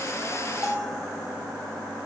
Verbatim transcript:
(no speech)